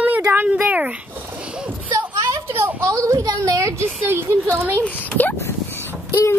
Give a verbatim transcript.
me down there. So I have to go all the way down there just so you can film me? Yep.